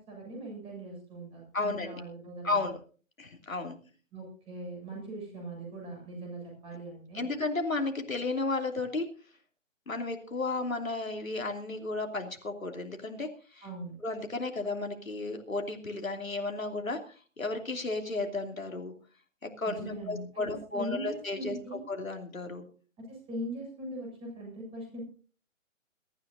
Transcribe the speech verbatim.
అవన్నీ మెయింటైన్ జేస్తూ ఉంటారు. అవునండి. నిద్ర మొదలైనవి. అవును. అవును. ఓకే. మంచి విషయం అది కూడా నిజంగా చెప్పాలి అంటే. ఎందుకంటే మనకి తెలియని వాళ్ళతోటి మనం ఎక్కువ మన ఇవి అన్నీ గూడా పంచుకోకూడదు. ఎందుకంటే అవును. ఇప్పుడు అందుకనే కదా! మనకి ఓటీపీలు గాని ఏమన్నా గూడా ఎవరికీ షేర్ చేయొద్దంటారు. అకౌంట్ నిజమే నంబర్స్ అండి. అయితే కూడా ఫోనులో స్ట్రేంజర్స్ సేవ్ నుండి చేసుకోకూడదు అంటారు. అయితే స్ట్రేంజర్స్ నుండి వచ్చిన ఫ్రెండ్ రిక్వెస్ట్‌ని